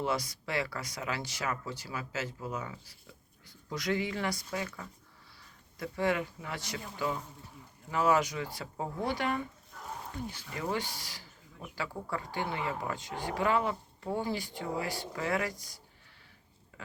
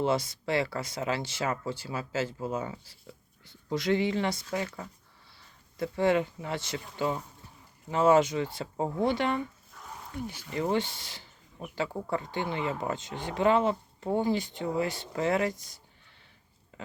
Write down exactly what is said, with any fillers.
була спека, саранча, потім опять була божевільна спека. Тепер начебто налажується погода. І ось от таку картину я бачу. Зібрала повністю весь перець.